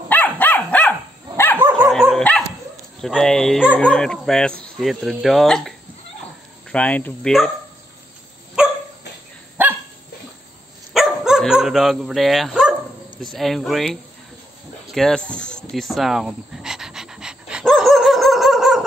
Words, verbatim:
Today we're going to pass with the dog trying to beat. There's a dog over there. He's angry. Guess the sound.